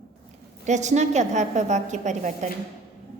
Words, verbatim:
रचना के आधार पर वाक्य परिवर्तन।